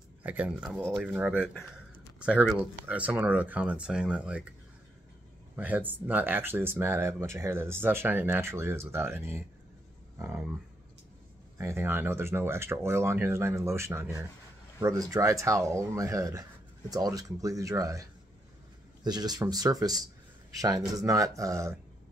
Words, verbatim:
I can, I'll even rub it. Because I heard people, or someone wrote a comment saying that like, my head's not actually this matte, I have a bunch of hair there. This is how shiny it naturally is without any, um, anything on. I know there's no extra oil on here, there's not even lotion on here. Rub this dry towel all over my head. It's all just completely dry. This is just from surface shine. This is not uh,